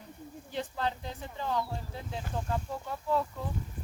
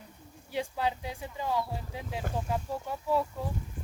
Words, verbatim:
y es parte de ese trabajo de entender, toca poco a poco